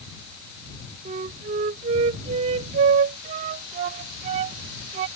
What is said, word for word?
(no speech)